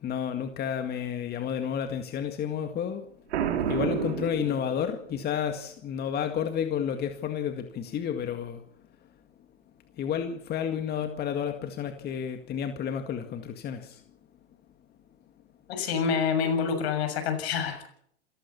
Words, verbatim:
No, nunca me llamó de nuevo la atención ese modo de juego. Igual lo encontré innovador, quizás no va acorde con lo que es Fortnite desde el principio, pero igual fue algo innovador para todas las personas que tenían problemas con las construcciones. Sí, me, me involucro en esa cantidad.